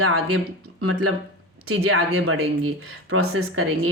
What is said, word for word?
आगे मतलब चीज़ें आगे बढ़ेंगी, प्रोसेस करेंगी।